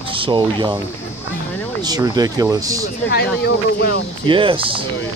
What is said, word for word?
So young. It's ridiculous. He was highly overwhelmed. Yes.